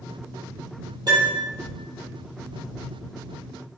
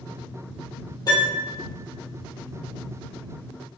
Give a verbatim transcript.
(no speech)